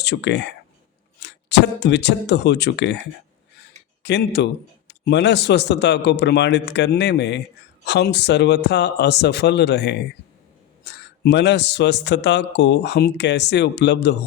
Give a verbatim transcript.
चुके हैं, छत विछत हो चुके हैं, किंतु मनस्वस्थता को प्रमाणित करने में हम सर्वथा असफल रहे। मनस्वस्थता को हम कैसे उपलब्ध